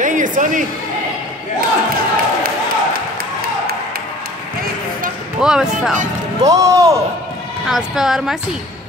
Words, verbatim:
Dang it, Sonny. Well, I was fell. Ball! I was fell out of my seat.